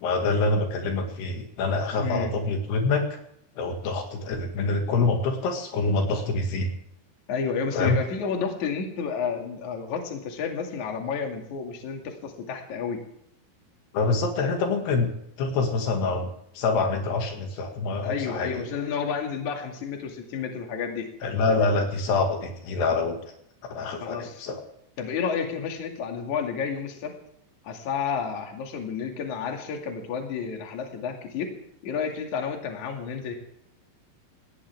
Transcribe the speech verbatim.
ما ده اللي انا بكلمك فيه، ان انا اخاف على امم طبلة ودنك لو الضغط اتقلت من كل ما بتغطس كل ما الضغط بيزيد. ايوه ايوه، بس بيبقى فاهم؟ في جو ضغط ان انت تبقى غطس، انت شايف بس من على ميه من فوق، مش لازم تغطس لتحت قوي. فبالظبط يعني انت ممكن تغطس مثلا على سبعة متر عشرة متر تحت الميه اقصى ايوه ايوه، حاجه. مش لازم هو بقى انزل بقى خمسين متر و60 متر والحاجات دي. لا لا لا، دي صعبه، دي تقيله على ودنك. انا اخاف عليك خلاص. بصراحه. طب ايه رايك يا باشا نطلع الاسبوع اللي جاي يوم السبت على الساعه حداشر بالليل كده؟ أنا عارف شركه بتودي رحلات لدهب كتير، ايه رايك نطلع انا وانت معاهم وننزل؟